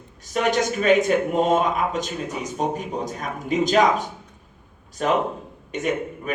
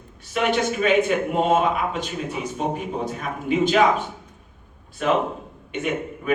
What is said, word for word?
So it just created more opportunities for people to have new jobs. So is it